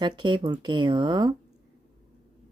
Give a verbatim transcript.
시작해 볼게요.